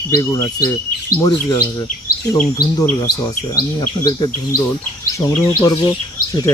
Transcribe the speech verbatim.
বেগুন আছে, মরিচ গাছ আছে এবং ধুন্দল গাছও আছে। আমি আপনাদেরকে ধুন্দল সংগ্রহ করব, সেটা